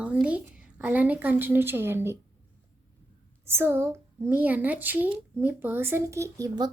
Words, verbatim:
బాగుంది, అలానే కంటిన్యూ చేయండి. సో మీ ఎనర్జీ మీ పర్సన్కి ఇవ్వ